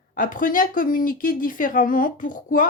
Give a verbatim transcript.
Apprenez à communiquer différemment. Pourquoi?